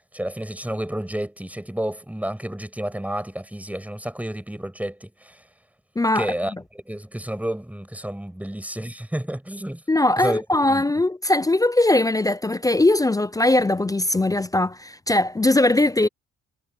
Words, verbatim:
Cioè alla fine se ci sono quei progetti, cioè tipo f mhmm, anche progetti di matematica, fisica, ci sono un sacco di tipi di progetti Ma che a che s che sono pro mhmm, che sono bellissimi. no, Che sono eh, no, divertenti. mm, senti, mi fa piacere che me l'hai detto perché io sono su Outlier da pochissimo in realtà. Cioè, giusto per dirti.